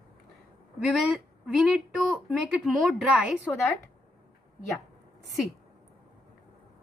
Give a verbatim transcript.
we will we need to make it more dry so that, yeah, see.